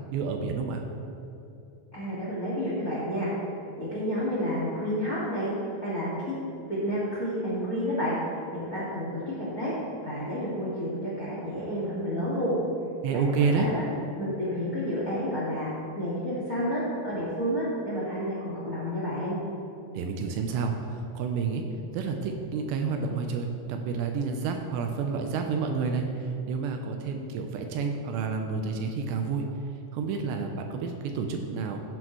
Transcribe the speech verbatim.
như ở biển không ạ? À, để mình lấy ví dụ cho bạn nha. Những cái nhóm như là Green Hub này hay là Keep Việt Nam Clean and Green đó bạn, thì người ta thường tổ chức hợp tác và giáo dục môi trường cho cả trẻ em lẫn người lớn luôn. Nghe Bạn ok có thể đấy. là đó, mình tìm hiểu cái dự án gọi là Ngày Chủ nhật xanh á, ở địa phương á, để mà tham gia cùng cộng đồng nha bạn. Để mình thử xem sao. Con mình ấy rất là thích những cái hoạt động ngoài trời, đặc biệt là đi nhặt rác hoặc là phân loại rác với mọi người này. Nếu mà có thêm kiểu vẽ tranh hoặc là làm đồ tái chế thì càng vui. Không biết là bạn có biết cái tổ chức nào